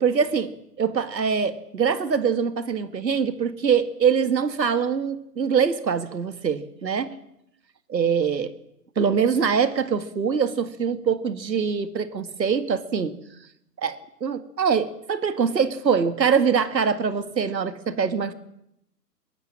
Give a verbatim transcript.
Porque assim, eu, é, graças a Deus eu não passei nenhum perrengue, porque eles não falam inglês quase com você, né? É, pelo menos na época que eu fui, eu sofri um pouco de preconceito, assim. É, é foi preconceito? Foi. O cara virar a cara para você na hora que você pede uma